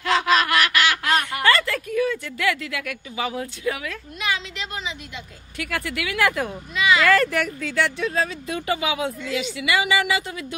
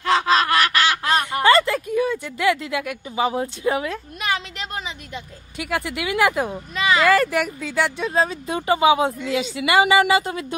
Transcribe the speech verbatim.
আচ্ছা কি হয়েছে, দে দিদাকে একটু বাবল ছুড়াবে। না আমি দেব না দিদাকে। ঠিক আছে দিবি না তো? এই দেখ দিদার জন্য আমি দুটো বাবলস নিয়ে এসেছি। নাও নাও নাও তুমি।